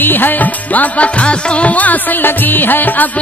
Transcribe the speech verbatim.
है, वापस आंसू आस लगी है अब